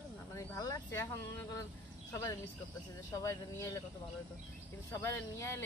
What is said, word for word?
মানে ভালো লাগছে। এখন মনে করেন সবাই মিস করতেছে যে সবাই নিয়ে এলে কত ভালো হতো, কিন্তু সবাই নিয়ে এলে